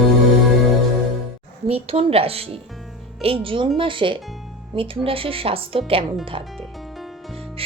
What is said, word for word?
মিথুন রাশি, এই জুন মাসে মিথুন রাশির স্বাস্থ্য কেমন থাকবে?